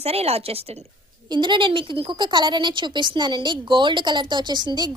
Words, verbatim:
సరే ఇలా వచ్చేస్తుంది. ఇందులో నేను మీకు ఇంకొక కలర్ అనేది చూపిస్తున్నానండి, గోల్డ్ కలర్తో వచ్చేసింది.